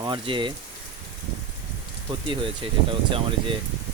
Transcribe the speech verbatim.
আমার যে ক্ষতি হয়েছে সেটা হচ্ছে আমার যে